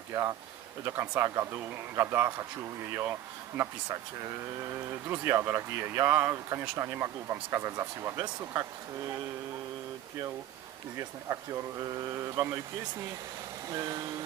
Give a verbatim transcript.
Я до конца году, года хочу ее написать. Друзья дорогие, я, конечно, не могу вам сказать за всю Одессу, как пел известный актер в одной песне.